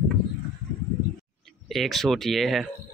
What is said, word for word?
एक सूट ये है।